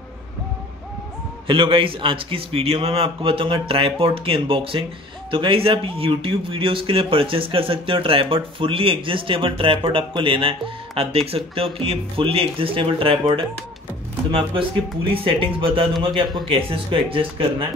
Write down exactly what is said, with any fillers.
Hello guys, आज की इस वीडियो में मैं आपको बताऊंगा ट्राइपॉड की अनबॉक्सिंग। तो गाइज आप यूट्यूब वीडियोस के लिए परचेस कर सकते हो ट्राइपॉड। फुल्ली एडजस्टेबल ट्राइपॉड आपको लेना है। आप देख सकते हो कि ये फुल्ली एडजस्टेबल ट्राइपॉड है। तो मैं आपको इसकी पूरी सेटिंग्स बता दूंगा कि आपको कैसे इसको एडजस्ट करना है।